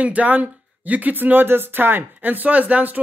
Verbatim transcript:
Down Yuki Tsunoda's time, and so is Lance Stroll